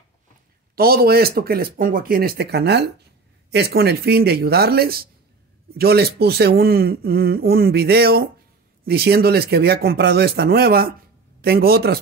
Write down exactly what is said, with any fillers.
Todo esto que les pongo aquí en este canal es con el fin de ayudarles. Yo les puse un, un, un video diciéndoles que había comprado esta nueva. Tengo otras